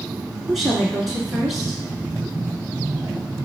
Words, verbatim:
Who shall I go to first?